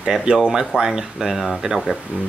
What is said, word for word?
Kẹp vô máy khoan nha. Đây là cái đầu kẹp